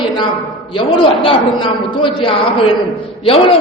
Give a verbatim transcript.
நாம் எவ்வளவு அல்லாஹ்வுடன் நாம் முத்துவச்சியாக ஆக வேண்டும், எவ்வளவு